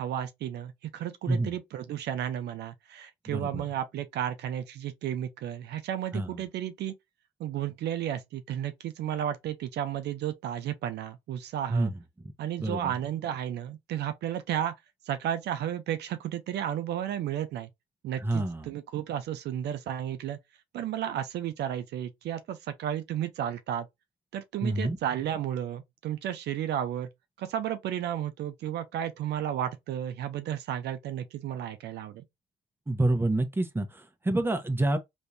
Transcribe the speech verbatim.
हवा असते ना, हे खरंच हं, हं. कुठेतरी प्रदूषणानं म्हणा किंवा बरोबर. मग आपले कारखान्याचे जे केमिकल ह्याच्यामध्ये हां. कुठेतरी ती गुंतलेली असते. तर नक्कीच मला वाटतंय तिच्यामध्ये जो ताजेपणा, उत्साह हं, हं. आणि जो बरोबर. आनंद आहे ना, ते आपल्याला त्या सकाळच्या हवेपेक्षा कुठेतरी अनुभवायला मिळत नाही. नक्कीच हां. तुम्ही खूप असं सुंदर सांगितलं. पण मला असं विचारायचंय, की आता सकाळी तुम्ही चालतात, तर तुम्ही हं, ते हं. चालल्यामुळं तुमच्या शरीरावर कसा बरं परिणाम होतो किंवा काय तुम्हाला वाटतं ह्याबद्दल सांगाल तर नक्कीच मला ऐकायला आवडेल. बरोबर, नक्कीच ना. हे बघा ज्या